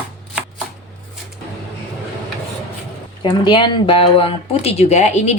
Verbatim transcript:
Kemudian bawang putih juga, ini